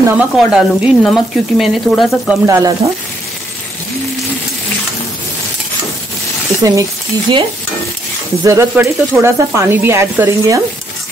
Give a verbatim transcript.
नमक और डालूंगी, नमक क्योंकि मैंने थोड़ा सा कम डाला था। इसे मिक्स कीजिए, जरूरत पड़ी तो थोड़ा सा पानी भी ऐड करेंगे हम।